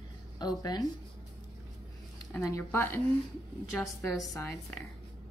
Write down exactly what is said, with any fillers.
open, and then your button, just those sides there.